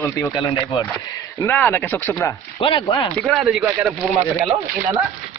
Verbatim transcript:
Ultimo kalong na ipod. Na, nakasuksok na. Kuha na, kuha. Sigurado di ko akan pumapasok kalong. Ina na.